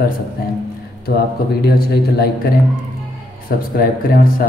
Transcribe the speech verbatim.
कर सकते हैं। तो आपको वीडियो अच्छी लगी तो लाइक करें, सब्सक्राइब करें और